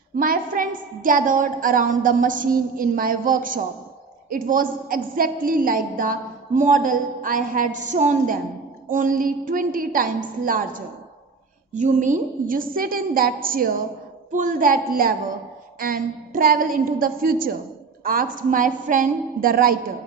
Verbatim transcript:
My friends gathered around the machine in my workshop. It was exactly like the model I had shown them, only twenty times larger. You mean you sit in that chair, pull that lever, and travel into the future? Asked my friend the writer.